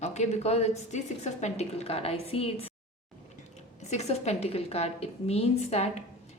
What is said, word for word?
Okay, because it's the Six of Pentacle card. I see it's Six of Pentacle card. It means that